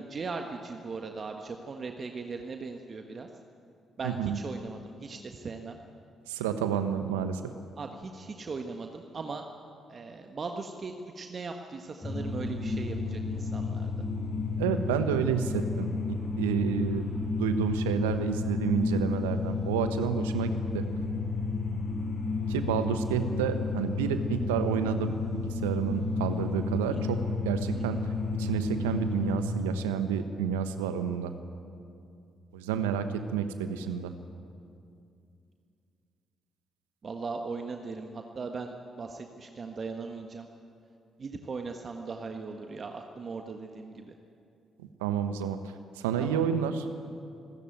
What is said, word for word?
J R P G bu arada abi. Japon R P G'lerine benziyor biraz. Ben Hı-hı. hiç oynamadım. Hiç de sevmem. Sıra tabanlı maalesef. Abi hiç hiç oynamadım ama e, Baldur's Gate üç ne yaptıysa sanırım öyle bir şey yapacak insanlardı. Evet, ben de öyle hissettim. E, duyduğum şeyler ve izlediğim incelemelerden. O açıdan hoşuma gitti. Ki Baldur's Gate'de hani bir miktar oynadım bilgisayarımın kaldırdığı kadar. Çok gerçekten içine çeken bir dünyası, yaşayan bir dünyası var onun da. O yüzden merak ettim Expedition'da. Vallahi oyna derim. Hatta ben bahsetmişken dayanamayacağım. Gidip oynasam daha iyi olur ya. Aklım orada dediğim gibi. Tamam o zaman. Sana tamam. iyi oyunlar.